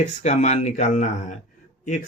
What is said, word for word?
X का मान निकालना है। एक्स